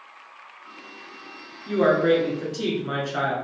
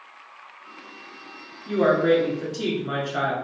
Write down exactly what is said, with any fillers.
"You are greatly fatigued, my child.